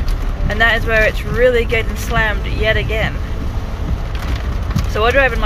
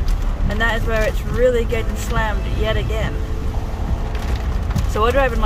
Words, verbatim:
and that is where it's really getting slammed yet again. So we're driving